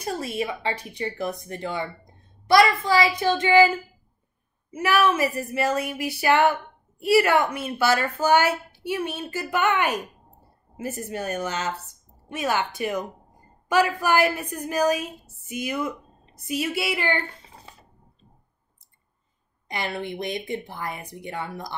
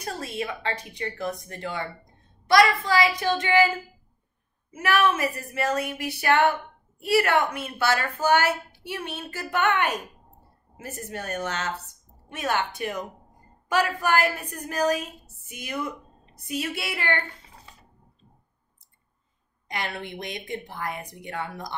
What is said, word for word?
to leave, our teacher goes to the door. Butterfly, children! No, Missus Millie, we shout. You don't mean butterfly. You mean goodbye. Missus Millie laughs. We laugh too. Butterfly, Missus Millie. See you, see you, Gator. And we wave goodbye as we get on the